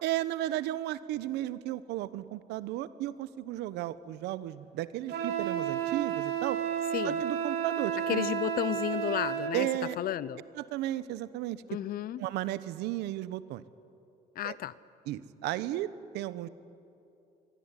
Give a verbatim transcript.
É, na verdade é um arcade mesmo que eu coloco no computador e eu consigo jogar os jogos daqueles fliperamas antigos e tal, só que Sim. do computador, tipo Aqueles de botãozinho do lado, né, você tá É, falando? exatamente, exatamente, que Uhum. uma manetezinha e os botões. Ah, tá. É, isso. Aí tem alguns